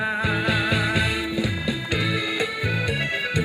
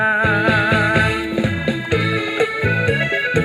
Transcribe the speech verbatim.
(no speech)